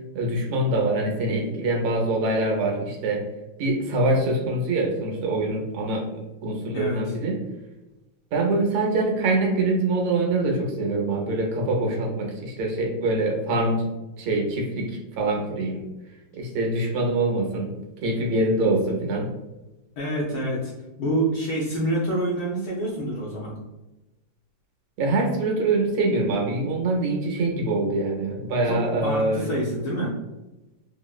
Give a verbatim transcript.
e, düşman da var. Hani seni etkileyen bazı olaylar var. İşte bir savaş söz konusu ya, sonuçta oyunun ana unsurlarından Evet. biri. Ben böyle sadece hani kaynak yönetimi olan oyunları da çok seviyorum abi. Böyle kafa boşaltmak için işte şey böyle farm, şey çiftlik falan kurayım. İşte düşmanım olmasın. Keyfim yerinde olsun falan. Evet, evet. Bu şey simülatör oyunlarını seviyorsundur o zaman. Ya her simülatör oyunu sevmiyorum abi. Onlar da iyice şey gibi oldu yani. Çok Bayağı arttı sayısı değil mi?